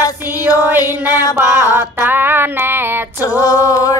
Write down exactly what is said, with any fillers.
સિયોઈને બાતાને છોડ